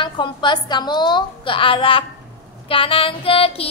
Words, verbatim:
kompas kamu ke arah kanan ke kiri.